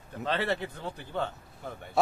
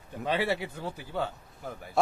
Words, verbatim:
前だけズボッといけばまだ大丈夫。